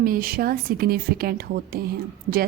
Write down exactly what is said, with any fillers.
हमेशा सिग्निफिकेंट होते हैं। जैसे